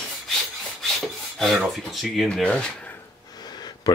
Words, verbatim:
I don't know if you can see in there.